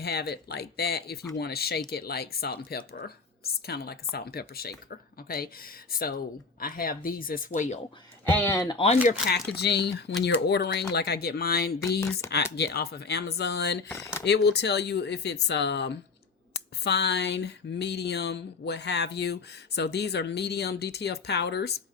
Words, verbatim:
have it like that if you want to shake it like salt and pepper. It's kind of like a salt and pepper shaker. Okay, so I have these as well. And on your packaging, when you're ordering, like I get mine, these I get off of Amazon, it will tell you if it's um fine, medium, what have you. So these are medium D T F powders.